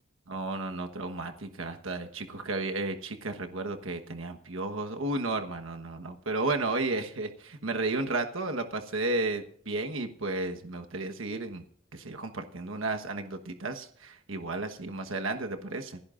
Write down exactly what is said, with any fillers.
No, no, no, traumática. Hasta de chicos que había, eh, chicas recuerdo que tenían piojos. Uy, no, hermano, no, no. Pero bueno, oye, me reí un rato, la pasé bien y pues me gustaría seguir, en, qué sé yo, compartiendo unas anecdotitas igual así más adelante, ¿te parece?